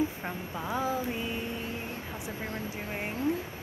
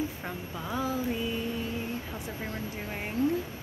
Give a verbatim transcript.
from Bali. How's everyone doing?